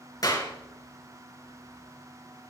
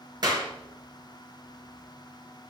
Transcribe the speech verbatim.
(no speech)